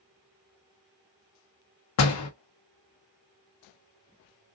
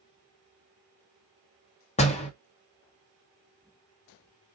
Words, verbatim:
(no speech)